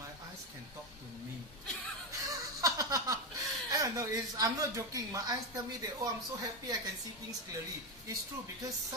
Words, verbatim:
My eyes can talk to me. I don't know, it's, I'm not joking. My eyes tell me that, oh, I'm so happy I can see things clearly. It's true because